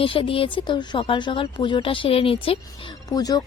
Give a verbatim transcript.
এসে দিয়েছে। তো সকাল সকাল পুজোটা সেরে নিচ্ছি। পুজো